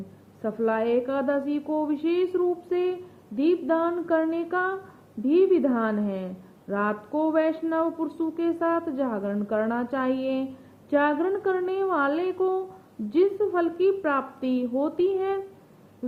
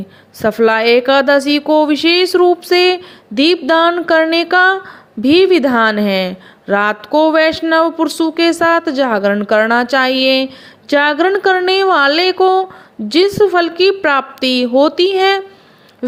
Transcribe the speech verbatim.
सफला एकादशी को विशेष रूप से दीपदान करने का भी विधान है। रात को वैष्णव पुरुषों के साथ जागरण करना चाहिए। जागरण करने वाले को जिस फल की प्राप्ति होती है